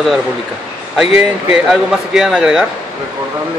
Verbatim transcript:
de la República. ¿Alguien que algo más que quieran agregar? Recordarle